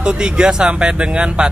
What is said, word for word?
tiga sampai dengan empat